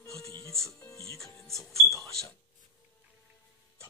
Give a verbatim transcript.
他第一次一个人走出大山。他